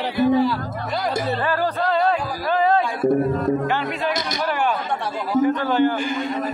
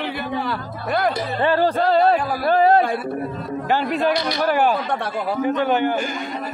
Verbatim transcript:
गान पिछे गान